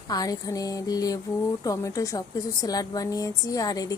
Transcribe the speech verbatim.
আর এখানে লেবু টমেটো সব কিছু স্যালাড বানিয়েছি। আর এদিকে